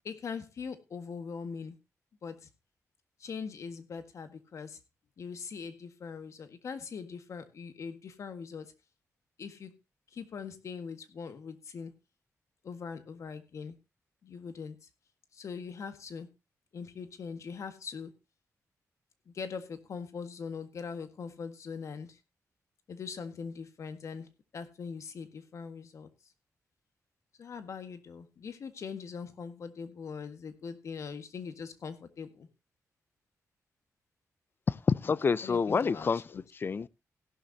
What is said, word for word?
It can feel overwhelming, but change is better because you see a different result. You can't see a different a different result if you keep on staying with one routine over and over again. You wouldn't. So you have to impute change. You have to get off your comfort zone or get out of your comfort zone and do something different, and that's when you see a different result. So how about you though? Do you feel change is uncomfortable or is a good thing, or you think it's just comfortable? Okay, What do you so think when it about comes to it? change,